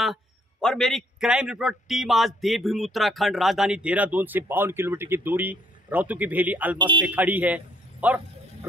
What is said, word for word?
और मेरी crime report team आज देवभूमि उत्तराखंड राजधानी देहरादून से बावन किलोमीटर की दूरी रोहतू की भेली अलमस पे खड़ी है और